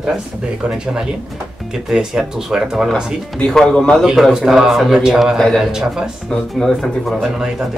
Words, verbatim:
de Conexión Alien, que te decía tu suerte o algo así. Dijo algo malo, pero al final salió bien. Ya, ya, ya. Chafas. No, no des tanta información. Bueno, no hay tanta